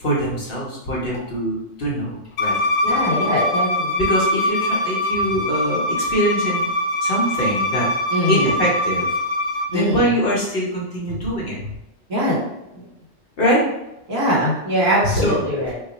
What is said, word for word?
for themselves, for them to to know, right? Yeah, yeah, exactly. Because if you try, if you uh, experiencing something that Mm, ineffective, then why mm. you are still continue doing it, Yeah, right? yeah, you're So absolutely right.